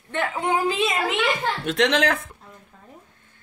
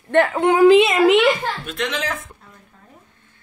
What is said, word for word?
De, mi, mi. Ustedes no le hacen.